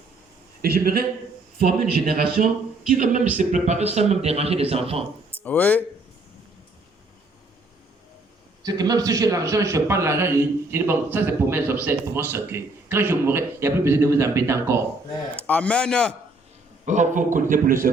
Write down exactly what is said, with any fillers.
Et j'aimerais former une génération qui va même se préparer sans même déranger les enfants. Oui. C'est que même si j'ai l'argent, je ne fais pas l'argent, je dis bon, ça c'est pour mes obsèques, pour mon secret. Quand je mourrai, il n'y a plus besoin de vous embêter encore. Amen. Oh, il faut compter pour le secret.